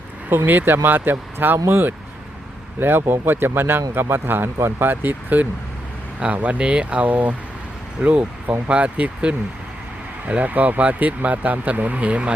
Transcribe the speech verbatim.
พรุ่งนี้จะมาแต่เช้ามืดแล้วผมก็จะมานั่งกรรมฐานก่อนพระอาทิตย์ขึ้นอ่าวันนี้เอารูปของพระอาทิตย์ขึ้นแล้วก็พระอาทิตย์มาตามถนนเหมา